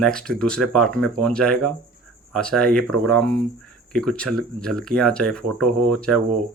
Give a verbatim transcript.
Next दूसरे part में पहुंच जाएगा। आशा है ये प्रोग्राम की कुछ झलकियाँ, चाहे फ़ोटो हो चाहे वो